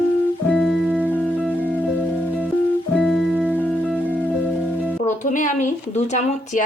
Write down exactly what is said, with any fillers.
প্রথমে আমি দু চামচ চিয়া